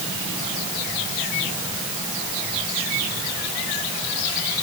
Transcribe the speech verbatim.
(no speech)